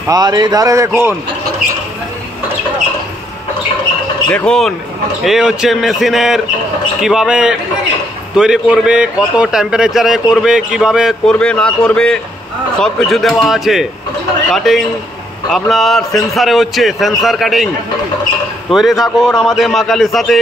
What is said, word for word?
আর এই ধারে দেখুন দেখুন এই হচ্ছে মেশিনের কিভাবে তৈরি করবে, কত টেম্পারেচারে করবে, কিভাবে করবে না করবে সব কিছু দেওয়া আছে। কাটিং আপনার সেন্সারে হচ্ছে, সেন্সার কাটিং। তৈরি থাকুন আমাদের মা কালীর সাথে।